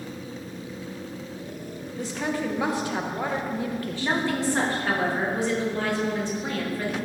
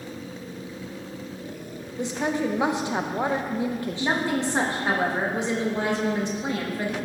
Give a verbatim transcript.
This country must have water communication. Nothing such, however, was in the wise woman's plan for the